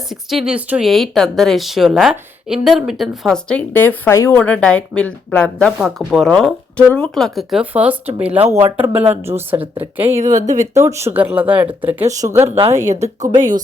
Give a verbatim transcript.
Sixteen is to eight அந்த ரேஷியோவில் intermittent fasting டே ஃபைவோட diet meal plan தான் பார்க்க போகிறோம். டுவெல் ஓ clock first மீலாக water melon juice எடுத்திருக்கேன். இது வந்து வித்தவுட் சுகரில் தான் எடுத்திருக்கேன். சுகர் நான் எதுக்குமே யூஸ்